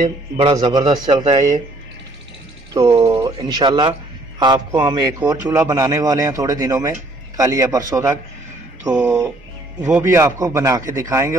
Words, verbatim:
बड़ा ज़बरदस्त चलता है ये। तो इंशाल्लाह आपको हम एक और चूल्हा बनाने वाले हैं थोड़े दिनों में, कल या परसों तक, तो वो भी आपको बना के दिखाएंगे।